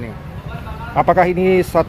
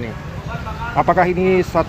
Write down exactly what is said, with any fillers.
Apakah ini suatu